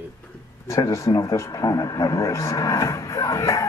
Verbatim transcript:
Citizen of this planet at risk.